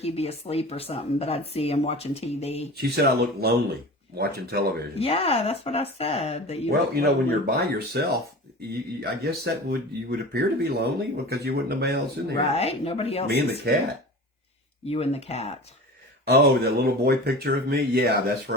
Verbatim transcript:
he'd be asleep or something, but I'd see him watching T V. She said I look lonely watching television. Yeah, that's what I said. That you. Well, you know, lonely. When you're by yourself, you, you, I guess that would you would appear to be lonely because you wouldn't have nobody else in there. Right, nobody else. Me and the cat. You and the cat. Oh, the little boy picture of me? Yeah, that's right.